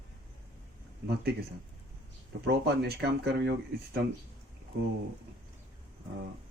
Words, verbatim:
भक्ति के साथ। तो प्रभुपाद निष्काम कर्म योग इस सिस्टम को